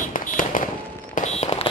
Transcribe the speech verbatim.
(no speech)